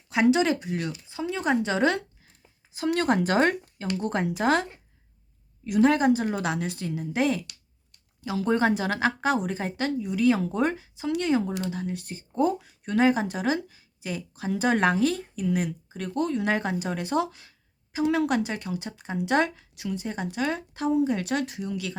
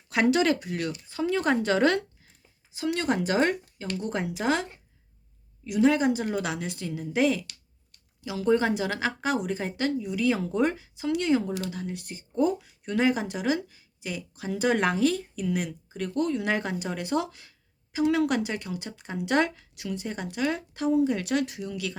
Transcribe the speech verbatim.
관절의 분류. 섬유관절은 섬유관절, 연구관절, 윤활관절로 나눌 수 있는데 연골관절은 아까 우리가 했던 유리연골, 섬유연골로 나눌 수 있고 윤활관절은 이제 관절낭이 있는 그리고 윤활관절에서 평면관절, 경첩관절, 중세관절, 타원관절, 두흉기관절